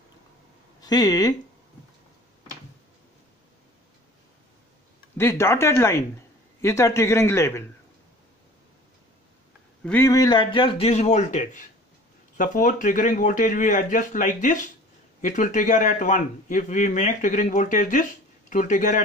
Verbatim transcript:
See, this dotted line is the triggering level. We will adjust this voltage. Suppose triggering voltage we adjust like this, it will trigger at one. If we make triggering voltage this, it will trigger at